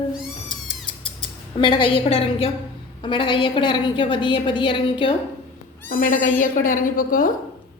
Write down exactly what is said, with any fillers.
അമ്മയുടെ കയ്യെ കൂടെ ഇറങ്ങിക്കോ, അമ്മയുടെ കയ്യെ കൂടെ ഇറങ്ങിക്കോ, പതിയെ പതിയെ ഇറങ്ങിക്കോ, അമ്മയുടെ കയ്യെ കൂടെ ഇറങ്ങിപ്പോക്കോ.